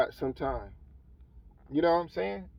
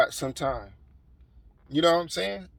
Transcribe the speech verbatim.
some time. You know what I'm saying?